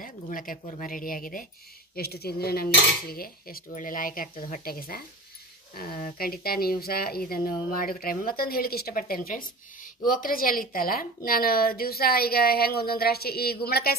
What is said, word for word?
ಗುಂಬಳಕಾಯಿ ಕೂರ್ಮ ರೆಡಿಯಾಗಿದೆ. ಎಷ್ಟು ತಿಂದರೆ ನಮಗೆ ಬಿಸಿಲಿಗೆ ಎಷ್ಟು ಒಳ್ಳೆ ಲಾಯಕ ಆಗ್ತದೆ ಹೊಟ್ಟೆಗೆ ಸಹ. ಖಂಡಿತ ನೀವು ಸಹ ಇದನ್ನು ಮಾಡಿ ಟ್ರೈ ಮಾಡಿ. ಮತ್ತೊಂದು ಹೇಳಿಕ್ಕೆ ಇಷ್ಟಪಡ್ತೇನೆ ಫ್ರೆಂಡ್ಸ್, ಈ ಒಕ್ರೆ ಜೆಲ್ ಇತ್ತಲ್ಲ, ನಾನು ದಿವಸ ಈಗ ಹೆಂಗೆ ಒಂದೊಂದು ರಾಶಿ ಈ ಗುಂಬಳಕಾಯಿ